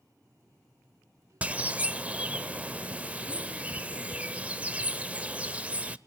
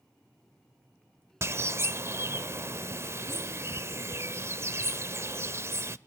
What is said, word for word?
(no speech)